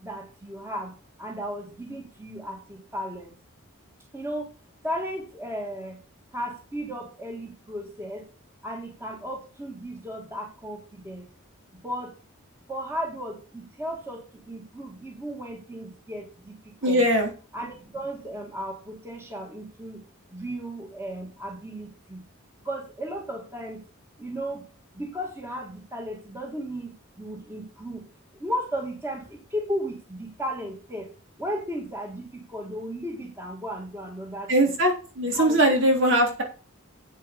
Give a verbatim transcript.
that you have and that was given to you as a talent. You know, talent um can speed up early process and it can often gives us that confidence, but for hard work it helps us to improve even when things get difficult, Yeah. and it turns um, our potential into real um, ability. Because a lot of times, you know, because you have the talent, it doesn't mean you would improve. Most of the times, if people with the talent sef, when things are difficult, they will leave it and go and do another thing. Exactly. Something And that they don't even have time.